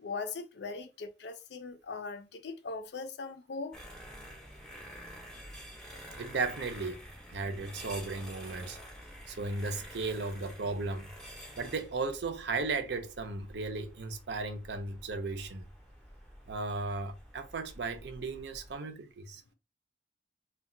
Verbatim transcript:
Was it very depressing or did it offer some hope? It definitely had its sobering moments, showing the scale of the problem, but they also highlighted some really inspiring conservation uh, efforts by indigenous communities.